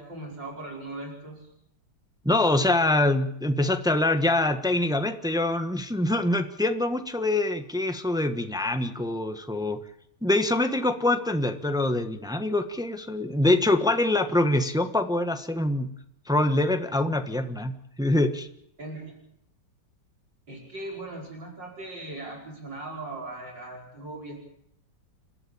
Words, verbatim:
¿Has comenzado por alguno de estos? No, o sea, empezaste a hablar ya técnicamente. Yo no, no entiendo mucho de qué es eso de dinámicos o de isométricos puedo entender, pero de dinámicos, ¿qué es eso? De hecho, ¿cuál es la progresión para poder hacer un front lever a una pierna? En- es que, bueno, soy bastante aficionado a, a este hobby.